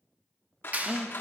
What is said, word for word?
(no speech)